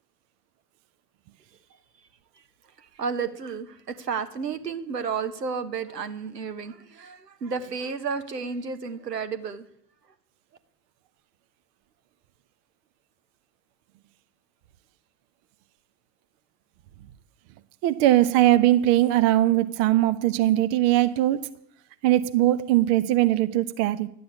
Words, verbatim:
A little. It's fascinating, but also a bit unnerving. The phase of change is incredible. It is. I have been playing around with some of the generative A I tools, and it's both impressive and a little scary.